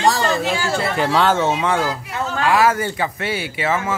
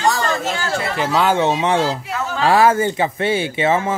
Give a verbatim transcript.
Quemado, ahumado. Ah, del café, que vamos a...